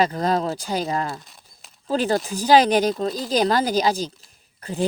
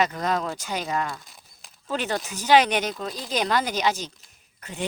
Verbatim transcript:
그거하고 차이가 뿌리도 튼실하게 내리고 이게 마늘이 아직 그대로